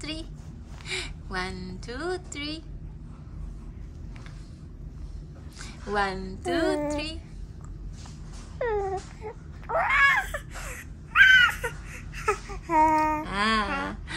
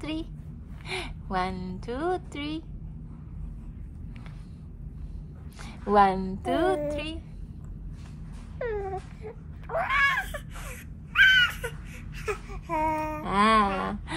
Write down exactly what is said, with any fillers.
three. One, two, three. One, two, three. Ah.